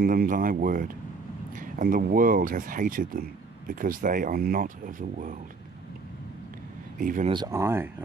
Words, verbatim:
them thy word, and the world hath hated them, because they are not of the world, even as I